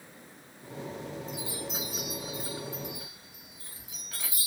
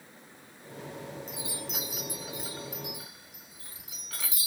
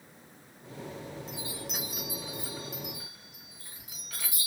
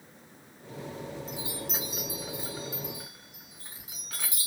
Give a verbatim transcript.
(no speech)